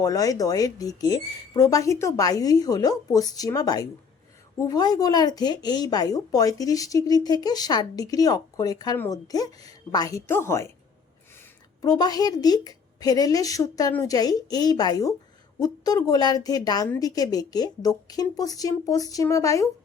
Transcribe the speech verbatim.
বলয়দ্বয়ের দিকে প্রবাহিত বায়ুই হল পশ্চিমা বায়ু। উভয় গোলার্ধে এই বায়ু পঁয়ত্রিশ ডিগ্রি থেকে ষাট ডিগ্রি অক্ষরেখার মধ্যে বাহিত হয়। প্রবাহের দিক ফেরেলের সূত্রানুযায়ী এই বায়ু উত্তর গোলার্ধে ডান দিকে বেঁকে দক্ষিণ পশ্চিম পশ্চিমা বায়ু,